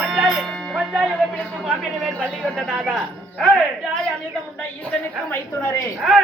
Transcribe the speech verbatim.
பள்ளியொன்றனாதா அனிதமுண்ட ஈசனுக்கு மைத்துனரே